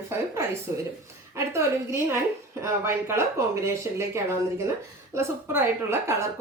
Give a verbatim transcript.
Five price വരും. അടുത്ത olive green and wine colour കോമ്പിനേഷനിലേക്കാണ് വന്നിരിക്കുന്നത്. നല്ല സൂപ്പറായിട്ടുള്ള കളർ